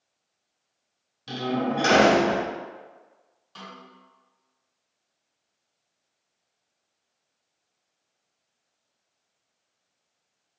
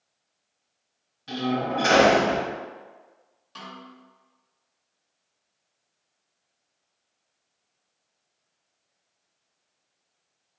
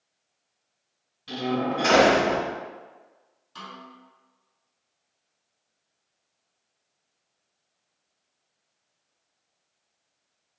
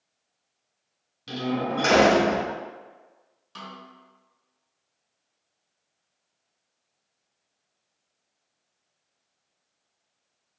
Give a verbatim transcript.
(no speech)